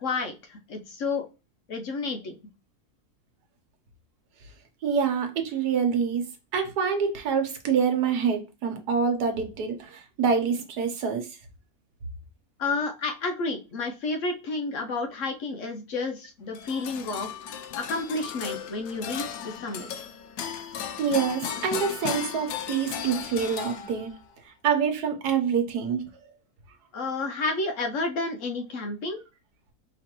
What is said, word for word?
quiet. It's so rejuvenating. Yeah, it really is. I find it helps clear my head from all the detail daily stressors. Uh, I agree. My favorite thing about hiking is just the feeling of accomplishment when you reach the summit. Yes, and the sense of peace you feel out there, away from everything. Uh, have you ever done any camping?